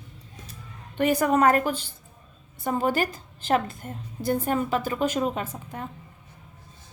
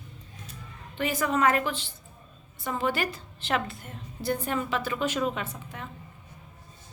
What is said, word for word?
तो ये सब हमारे कुछ संबोधित शब्द थे जिनसे हम पत्र को शुरू कर सकते हैं।